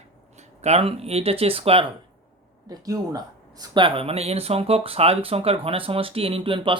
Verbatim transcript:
কারণ এইটা হচ্ছে স্কোয়ার হবে, এটা কিউব না, স্কোয়ার হয়, মানে এন সংখ্যক স্বাভাবিক সংখ্যার ঘনের সমষ্টি এন ইন্টু এন প্লাস